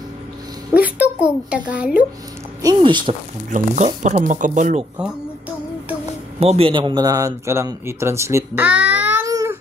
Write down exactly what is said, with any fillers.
Gusto kong Tagalog. English na lang ga para makabalo ka. Mo biyan akong ganahan ka lang i-translate daw.